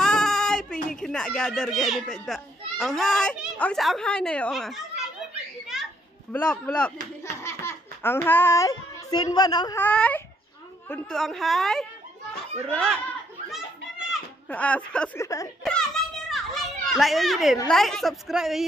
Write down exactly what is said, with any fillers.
Hi, pili kena gather gani peta. Ông hai, ông sao ông hai này ông à? Vlog vlog. Ông hai, xin vân ông hai. Untuk ông hai. Berat. Ah, subscribe. Like aja deh, like, subscribe aja.